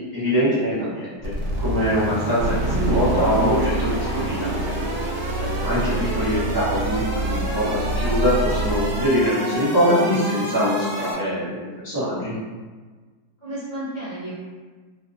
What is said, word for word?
evidente nell'ambiente, come una stanza che si vuota o un oggetto che scombina. Anche piccoli dettagli, come porta schiusa, possono suggerire reazioni forti senza mostrare personaggi. Come si mantiene di